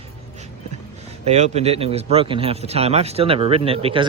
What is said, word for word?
They opened it and it was broken half the time. I've still never ridden it because